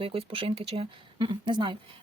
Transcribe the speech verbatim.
до якоїсь пушинки, чи не знаю.